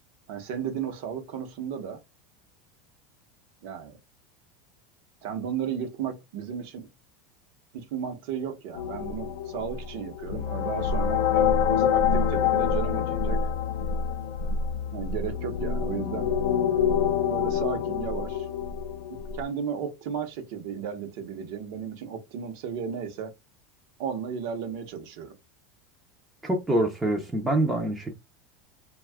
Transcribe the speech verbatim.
Hani senin dediğin o sağlık konusunda da yani tendonları yırtmak bizim için hiçbir mantığı yok yani. Ben bunu sağlık için yapıyorum. Daha sonra benim bazı aktivitede bile canım acıyacak. Yani gerek yok yani. O yüzden böyle sakin, yavaş, kendimi optimal şekilde ilerletebileceğim, benim için optimum seviye neyse onunla ilerlemeye çalışıyorum. Çok doğru söylüyorsun. Ben de aynı şekilde.